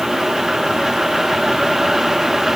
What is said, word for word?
(no speech)